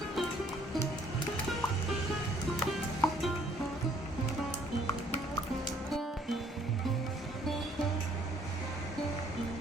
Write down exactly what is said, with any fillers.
(no speech)